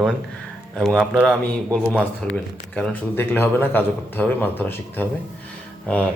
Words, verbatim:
এবং আপনারা আমি বলবো মাছ ধরবেন, কারণ শুধু দেখলে হবে না, কাজও করতে হবে, মাছ ধরা শিখতে হবে।